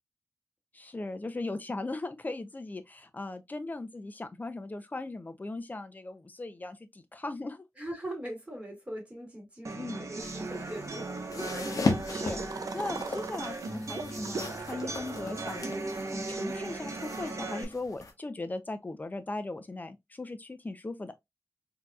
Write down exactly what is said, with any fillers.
是，就是有钱了，可以自己，呃，真正自己想穿什么就穿什么，不用像这个五岁一样去抵抗了。没错没错，经济基础上嗯。也是有变化。是，那接下来可能还有什么穿衣风格想，嗯，尝试一下突破一下，还是说我就觉得在古着这儿待着，我现在舒适区挺舒服的？